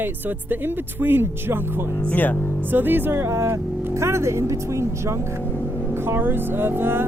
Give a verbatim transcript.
Okay, so it's the in-between junk ones. Yeah. So these are uh, kind of the in-between junk cars of uh,